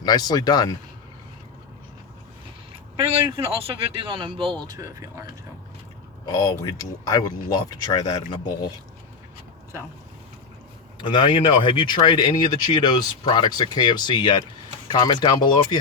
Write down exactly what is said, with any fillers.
nicely done. Apparently you can also get these on a bowl too if you wanted to. Oh, we'd, I would love to try that in a bowl. So. And now you know, have you tried any of the Cheetos products at K F C yet? Comment down below if you